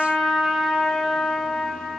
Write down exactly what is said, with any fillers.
(no speech)